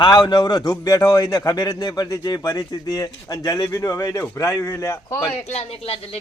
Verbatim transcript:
હાવ નવરો ધૂપ બેઠો હોય ને ખબર જ નહીં પડતી જે પરિસ્થિતિ અને જલેબી નું હવે એને ઉભરાયું છે.